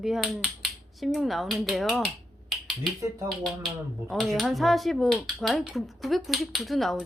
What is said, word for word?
우리 한 십육 나오는데요. 리셋하고 하면은 뭐 어, 예, 한 사십오, 아니 구백구십구도 나오죠.